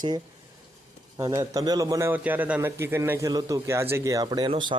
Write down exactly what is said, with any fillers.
છે અને તબેલો બનાવ્યો ત્યારે ત્યાં નક્કી કરી નાખેલું હતું કે આ જગ્યાએ આપણે એનો